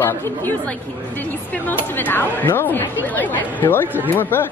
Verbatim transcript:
I'm confused, like, did he spit most of it out? No. I think he liked it. He liked it. He went back.